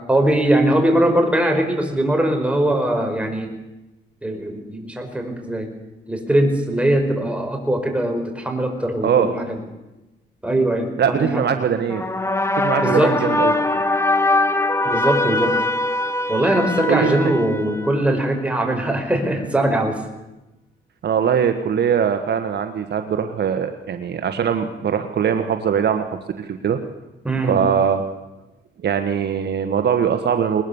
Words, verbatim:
هو بي يعني هو بيمرن برضه بعيد عن الرجل، بس بيمرن اللي هو يعني مش عارف يعمل ازاي، السترينث اللي هي تبقى اقوى كده وتتحمل اكتر وكل اه. حاجه. ايوه ايوه لا صح بتفرق معاك صح. بدنيا، بتفرق معاك بدنيا بالظبط جامد قوي. بالظبط بالظبط. والله انا بس ارجع قول لي الجيم انت. وكل الحاجات دي هعملها بس ارجع بس. انا والله الكليه فعلا عندي ساعات بروح، آه، يعني عشان انا بروح الكليه محافظه بعيده عن محافظتي وكده. ف امم يعني الموضوع بيبقى صعب لما